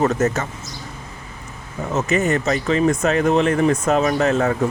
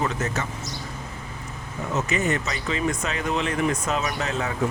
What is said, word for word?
കൊടുത്തേക്കാം. ഓക്കെ, പൈക്കോയിൻ മിസ്സായതുപോലെ ഇത് മിസ്സാവേണ്ട എല്ലാവർക്കും.